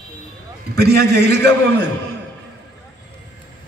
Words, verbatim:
ഇപ്പൊ ഞാൻ ജയിലിലേക്കാ പോകുന്നത്.